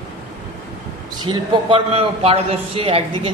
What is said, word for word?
শিল্পকর্মে পারদর্শী, একদিকে